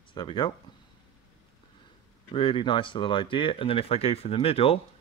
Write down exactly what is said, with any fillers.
So there we go. Really nice little idea. And then if I go for the middle,